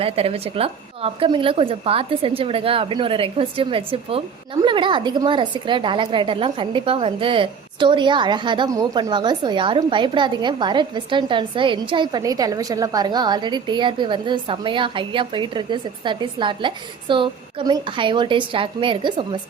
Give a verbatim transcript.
தெரிவிச்சுக்கலாம். அப்கமிங்கில் கொஞ்சம் பார்த்து செஞ்சு விடுங்க அப்படின்னு ஒரு ரெக்வஸ்ட்டும் வச்சுப்போம். நம்மளை விட அதிகமாக ரசிக்கிற டயலாக் ரைட்டர்லாம் கண்டிப்பாக வந்து ஸ்டோரியாக அழகாக தான் மூவ் பண்ணுவாங்க. ஸோ யாரும் பயப்படாதீங்க, வர ட்விஸ்ட் அண்ட் டர்ன்ஸை என்ஜாய் பண்ணி டெலிவிஷனில் பாருங்கள். ஆல்ரெடி டிஆர்பி வந்து செம்மையாக ஹையாக போயிட்டுருக்கு சிக்ஸ் தேர்ட்டி ஸ்லாட்டில். ஸோ அப்கமிங் ஹை வோல்டேஜ் ட்ராக்குமே இருக்குது. So miss